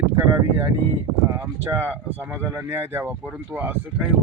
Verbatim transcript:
करावी आणि आमच्या समाजाला न्याय द्यावा, परंतु असं काही